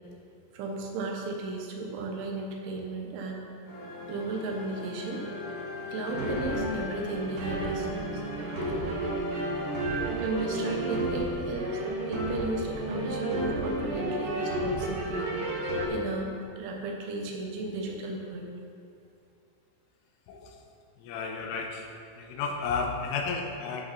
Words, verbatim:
from smart cities to online entertainment and global communication, cloud connects everything behind the scenes. When we start thinking, it helps people use technology more confidently and responsibly in a rapidly changing digital world. Yeah, you're right. You know, um, another uh,